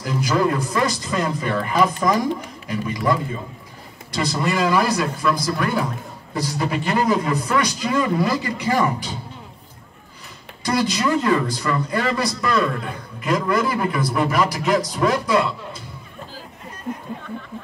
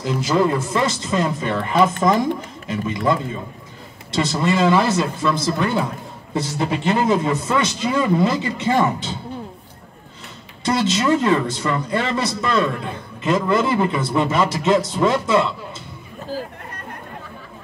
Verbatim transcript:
Enjoy your first fanfare. Have fun, and we love you. To Selena and Isaac from Sabrina, this is the beginning of your first year. Make it count. To the juniors from Aramis Bird, get ready because we're about to get swept up.